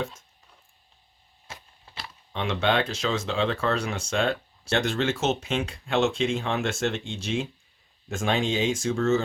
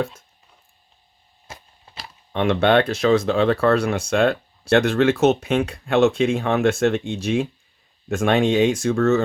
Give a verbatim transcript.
On the back, it shows the other cars in the set. So you have this really cool pink Hello Kitty Honda Civic E G, this ninety-eight Subaru